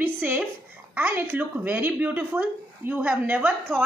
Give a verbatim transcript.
be safe and it look very beautiful. You have never thought